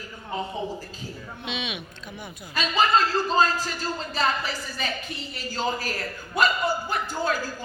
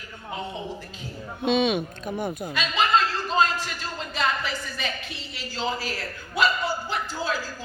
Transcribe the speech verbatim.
a hold the key. Hmm. Come on, Tony. And what are you going to do when God places that key in your hand? What, what, what door are you going